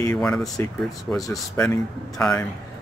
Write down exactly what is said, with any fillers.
One of the secrets was just spending time